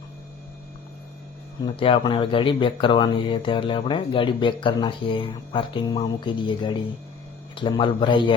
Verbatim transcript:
અને ત્યાં આપણે હવે ગાડી બેક કરવાની છે, ત્યાં એટલે આપણે ગાડી બેક કરી નાખીએ, પાર્કિંગમાં મૂકી દઈએ ગાડી, એટલે માલ ભરાઈ જાય.